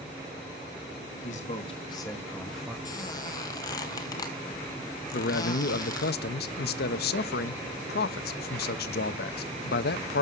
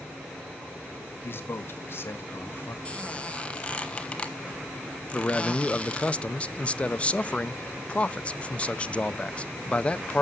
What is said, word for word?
These votes will be set on auction. The revenue of the customs instead of suffering profits from such drawbacks. By that